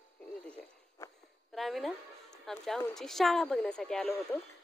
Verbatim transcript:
तर आम्ही ना आमच्या आहुंची शाळा बघण्यासाठी आलो होतो.